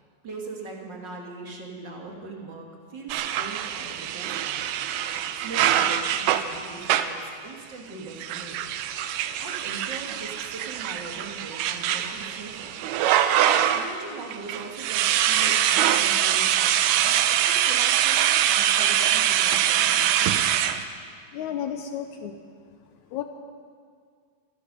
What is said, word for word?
Places like Manali, Shimla, or Gulmarg feel strange instantly destination. I enjoyed just sitting by a window and watching sunset. Energy was also Yeah, that is so true. What